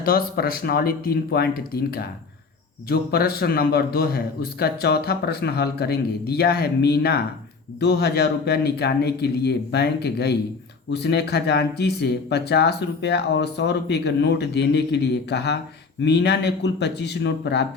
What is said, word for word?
दस प्रश्नावली तीन पॉइंट तीन का जो प्रश्न नंबर दो है उसका चौथा प्रश्न हल करेंगे। दिया है मीना दो हजार रुपया निकालने के लिए बैंक गई। उसने खजांची से पचास रुपया और सौ रुपये का नोट देने के लिए कहा। मीना ने कुल पच्चीस नोट प्राप्त